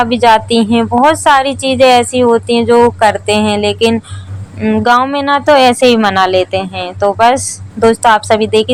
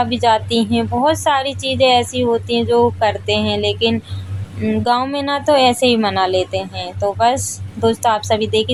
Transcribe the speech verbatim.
भी जाती हैं। बहुत सारी चीज़ें ऐसी होती हैं जो करते हैं, लेकिन गांव में ना तो ऐसे ही मना लेते हैं। तो बस दोस्तों आप सभी देखिए।